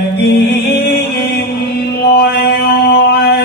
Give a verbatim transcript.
Kim